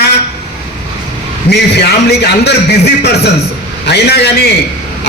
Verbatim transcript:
మీ ఫ్యామిలీకి అందరు busy persons అయినా కానీ